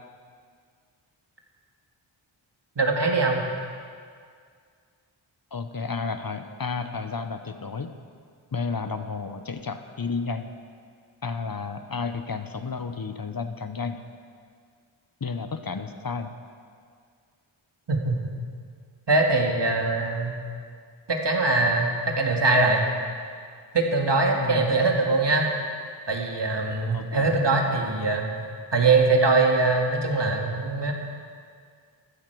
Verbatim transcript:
đáp án đi ông. Ok, A là thời A thời gian là tuyệt đối, B là đồng hồ chạy chậm khi đi nhanh, A là ai thì càng sống lâu thì thời gian càng nhanh, D là tất cả đều sai. Thế thì à, chắc chắn là tất cả đều sai rồi. Thuyết tương đối cái này tôi giải thích được luôn nha. Tại vì à, Ok. theo thuyết tương đối thì à, thời gian sẽ trôi, à, nói chung là